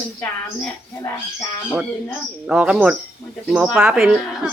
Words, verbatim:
จามเนี่ยใช่ป่ะจามเมื่อคืนเนอะรอกันหมดหมอฟ้าเป็น